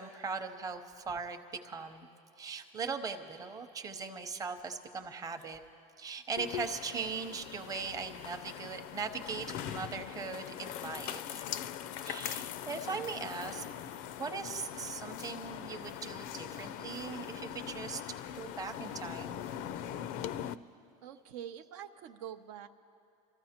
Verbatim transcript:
I'm proud of how far I've become. Little by little, choosing myself has become a habit, and it has changed the way I navigate, navigate motherhood in life. If I may ask, what is something you would do differently if you could just go back in time? Okay, if I could go back